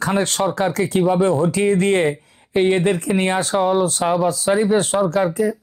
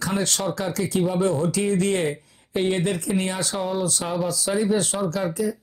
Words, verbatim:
খানের সরকারকে কিভাবে হটিয়ে দিয়ে এই এদেরকে নিয়ে আসা হলো শাহবাজ শরীফের সরকারকে।